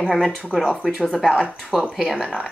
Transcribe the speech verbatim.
home and took it off, which was about like twelve p m at night.